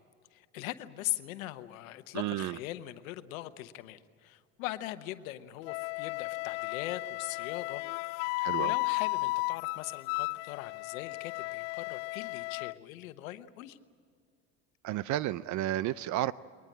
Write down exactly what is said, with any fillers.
الهدف بس منها هو إطلاق إمم. الخيال من غير ضغط الكمال، وبعدها بيبدأ إن هو ف يبدأ في التعديلات والصياغة. حلو أوي. ولو حابب أنت تعرف مثلًا أكتر عن إزاي الكاتب بيقرر إيه اللي يتشال وإيه اللي يتغير قُل لي. أنا فعلًا أنا نِفْسي أعرف